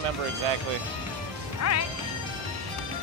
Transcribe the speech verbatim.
remember exactly. All right.